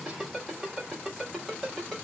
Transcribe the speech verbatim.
(no speech)